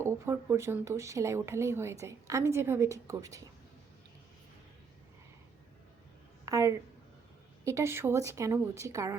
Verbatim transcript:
ওপর পর্যন্ত সেলাই ওঠালেই হয়ে যায়, আমি যেভাবে ঠিক করছি। আর এটা সহজ কেন বলছি, কারণ